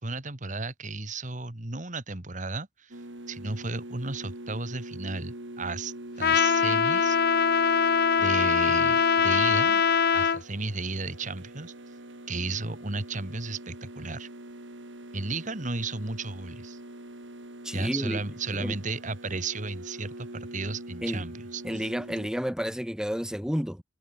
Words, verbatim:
Fue una temporada que hizo, no una temporada, sino fue unos octavos de final hasta semis de, de ida, hasta semis de ida de Champions, que hizo una Champions espectacular. En Liga no hizo muchos goles. Sí, ya sola- solamente apareció en ciertos partidos en en, Champions. en Liga, en Liga me parece que quedó de segundo.